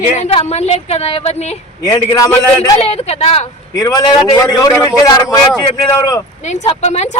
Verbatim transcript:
రమ్మలేదు కదా ఎవరిని ఏంటికి రమ్మలేదు కదా నేను చెప్పమని